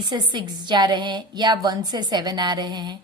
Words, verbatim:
से सिक्स जा रहे हैं या वन से सेवन आ रहे हैं,